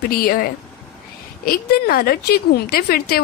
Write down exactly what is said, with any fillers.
प्रिय है। एक दिन नारद जी घूमते फिरते